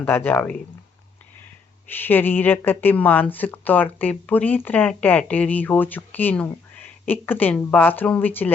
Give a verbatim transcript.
ਜਾਂਦਾ ਜਾਵੇ। ਸਰੀਰਕ ਅਤੇ ਮਾਨਸਿਕ ਤੌਰ 'ਤੇ ਬੁਰੀ ਤਰ੍ਹਾਂ ਢਹਿ ਢੇਰੀ ਹੋ ਚੁੱਕੀ ਨੂੰ ਇੱਕ ਦਿਨ ਬਾਥਰੂਮ ਵਿੱਚ